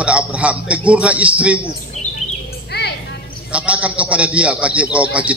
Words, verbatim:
kepada Abraham, tegurlah istrimu, katakan kepada dia bagi bahwa bagi